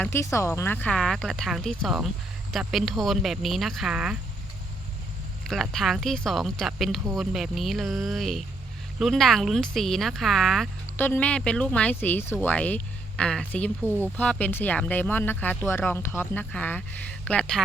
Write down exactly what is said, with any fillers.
างที่สองนะคะกระถางที่สองจะเป็นโทนแบบนี้นะคะกระถางที่สองจะเป็นโทนแบบนี้เลยลุ้นด่างลุ้นสีนะคะต้นแม่เป็นลูกไม้สีสวยอ่าสีชมพูพ่อเป็นสยามไดมอนด์นะคะตัวรองท็อปนะคะกระถาง